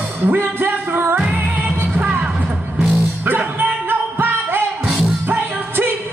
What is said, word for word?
We're just a rainy cloud. Don't let